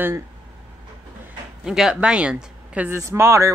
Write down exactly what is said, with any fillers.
and got banned because it's modern.